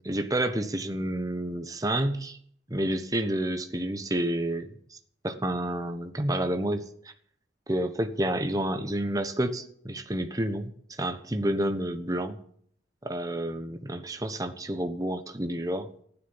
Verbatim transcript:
J'ai pas la PlayStation cinq, mais je sais de ce que j'ai vu, c'est certains camarades à moi, que, en fait, il y a, ils ont un- ils ont une mascotte, mais je connais plus le nom. C'est un petit bonhomme blanc. Euh, un- je pense que c'est un petit robot, un truc du genre.